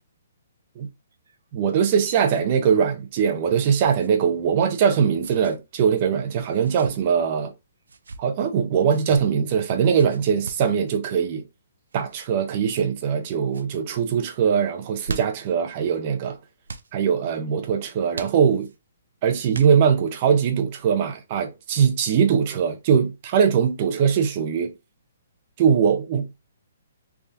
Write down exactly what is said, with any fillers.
我都是下载那个软件，我都是下载那个，我忘记叫什么名字了，就那个软件好像叫什么，好啊，我我忘记叫什么名字了，反正那个软件上面就可以打车，可以选择就就出租车，然后私家车，还有那个还有呃摩托车，然后而且因为曼谷超级堵车嘛，啊极极堵车，就它那种堵车是属于就我我